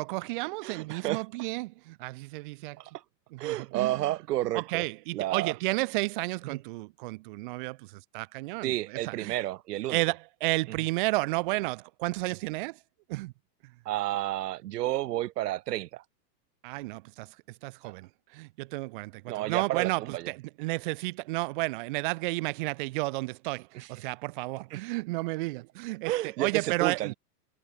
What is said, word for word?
cogíamos el mismo pie, así se dice aquí. Ajá, correcto. Ok, y te, la... oye, tienes seis años con tu, con tu novia, pues está cañón. Sí, esa. El primero y el último. El, el primero, no, bueno, ¿cuántos años tienes? Uh, yo voy para treinta. Ay, no, pues estás, estás joven. Yo tengo cuarenta y cuatro. No, no bueno, pues te, necesita... No, bueno, en edad gay, imagínate yo dónde estoy. O sea, por favor, no me digas. Este, oye, pero...